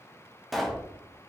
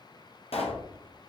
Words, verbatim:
(no speech)